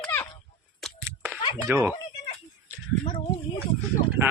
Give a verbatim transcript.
જો